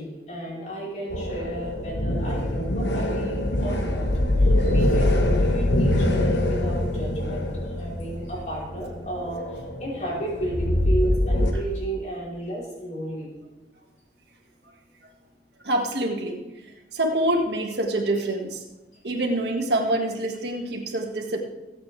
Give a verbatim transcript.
and I can share whether I know about it or not. We can motivate each other without judgment. Having a partner uh, in habit building feels encouraging and less lonely. Absolutely. Support makes such a difference. Even knowing someone is listening keeps us disciplined.